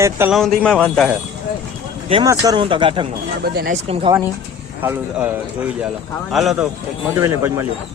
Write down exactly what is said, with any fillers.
એક તલાવંદીમાં વાંધા છે ફેમસ કરવું તો ગાંઠણમાં બધાને આઈસ્ક્રીમ ખાવાની હાલો જોઈ જાય હાલો તો મગવેલી ભજમાં લ્યો